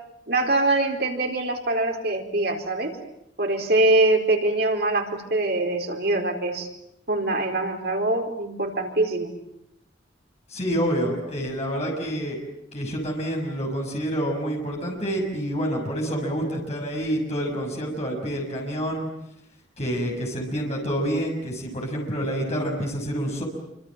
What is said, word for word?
no acababa de entender bien las palabras que decía, ¿sabes? Por ese pequeño mal ajuste de, de sonido, o sea, que es funda, eh, vamos, algo importantísimo. Sí, obvio. Eh, la verdad que, que yo también lo considero muy importante y bueno, por eso me gusta estar ahí todo el concierto al pie del cañón, que, que se entienda todo bien, que si por ejemplo la guitarra empieza a hacer un solo